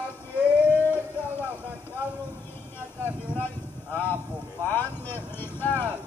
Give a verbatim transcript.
Kalau kata lu minyak kasiran, apa pan